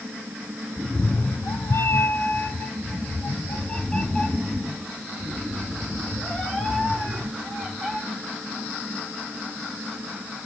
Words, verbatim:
(no speech)